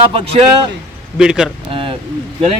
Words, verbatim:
पक्ष बीडकर